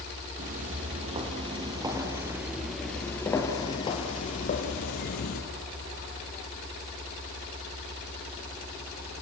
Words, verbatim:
(no speech)